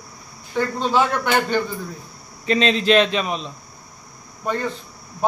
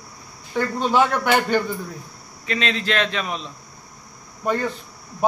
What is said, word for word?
Tempo ਤੋਂ ਲਾ ਕੇ ਪੈਸੇ ਫੇਰ ਦੇ ਦੇਵੇ। ਕਿੰਨੇ ਦੀ ਜਾਇਜ਼ ਆ ਮੁੱਲ? ਭਾਈ